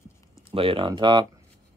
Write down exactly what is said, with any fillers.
lay it on top.